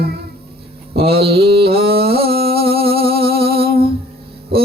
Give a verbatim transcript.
আল্লাহ